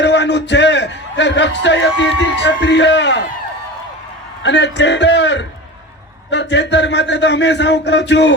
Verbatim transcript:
કરવાનું છે કે રક્ષયતી ક્ષત્રિય અને ચેતર તો ચેતર માટે તો હંમેશા હું કહું છું